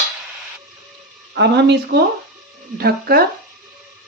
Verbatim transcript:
अब हम इसको ढककर